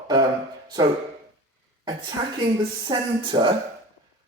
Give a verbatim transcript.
Um, so attacking the center